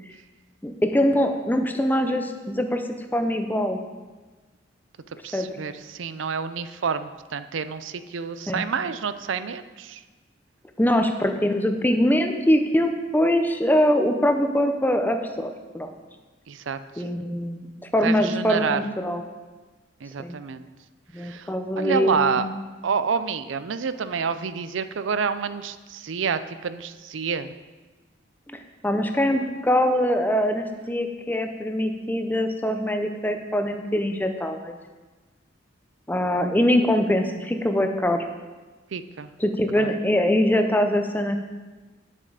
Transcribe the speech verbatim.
Aquilo não, não costuma às vezes desaparecer de forma igual, Estou-te a percebes? perceber, sim, não é uniforme, portanto é num sítio sai É. mais, noutro sai menos. Porque nós partimos o pigmento e aquilo depois ah, o próprio corpo absorve. Pronto. Exato, E de vai forma, de forma regenerar, natural. Sim. exatamente. A gente faz Olha ali. lá, ó ó, amiga, mas eu também ouvi dizer que agora há uma anestesia, há tipo anestesia. Ah, mas cá em Portugal a anestesia que é permitida só os médicos é que podem ter injetáveis. Ah, e nem compensa, fica bem caro. Fica, Tu tipo ok. injetas essa